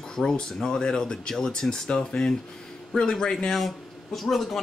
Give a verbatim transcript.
sucrose and all that other gelatin stuff. And really right now, what's really going